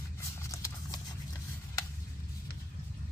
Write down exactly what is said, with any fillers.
(no speech)